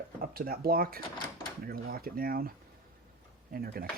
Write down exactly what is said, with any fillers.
up to that block. You're going to lock it down, and you're going to